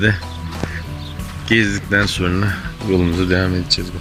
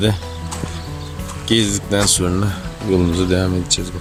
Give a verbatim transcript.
Gezdikten sonra yolumuza devam edeceğiz.